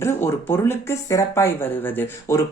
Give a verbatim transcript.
ஒரு பொருளுக்கு சிறப்பாய் வருவது, ஒரு